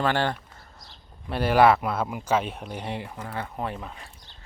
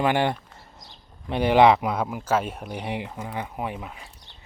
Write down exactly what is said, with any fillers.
มาเนี่ยไม่ได้ลากมาครับมันไกลเลยให้นะฮะห้อยมา